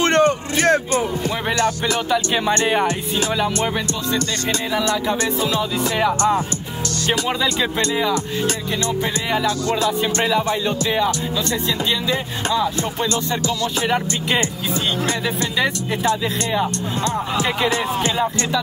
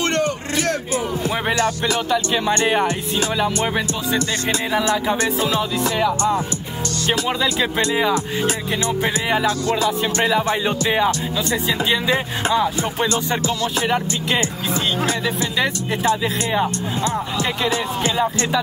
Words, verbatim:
Tiempo. Mueve la pelota al que marea, y si no la mueve entonces te genera en la cabeza una odisea. Ah. Que muerde el que pelea, y el que no pelea la cuerda siempre la bailotea. No sé si entiende, ah, yo puedo ser como Gerard Piqué, y si me defendés, esta De Gea. Ah, ¿qué querés? Que la jeta